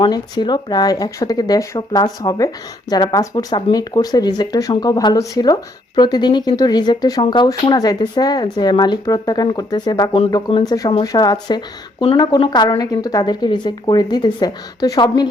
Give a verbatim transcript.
অনেক ছিল, প্রায় একশো থেকে দেড়শো প্লাস হবে যারা পাসপোর্ট সাবমিট করছে। রিজেক্টের সংখ্যাও ভালো ছিল। প্রতিদিনই কিন্তু রিজেক্টের সংখ্যাও শোনা যাইতেছে যে মালিক প্রত্যাখ্যান করতেছে বা কোনো ডকুমেন্টসের সমস্যা আছে, কোনো না কোনো কারণে কিন্তু তাদেরকে রিজেক্ট করে দিতেছে। তো সব মিলিয়ে